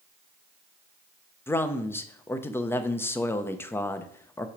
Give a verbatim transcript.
Drums, or to the leavened soil they trod, or